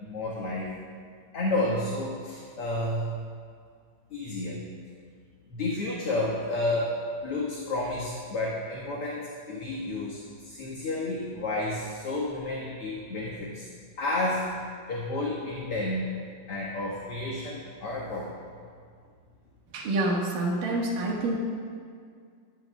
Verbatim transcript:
more life, and also uh, easier. The future uh, looks promise, but importance we use sincerely wise so humanity benefits as a whole intent and of creation or power. Yeah, sometimes I think